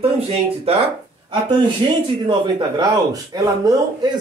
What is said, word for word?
tangente, tá? A tangente de noventa graus, ela não existe.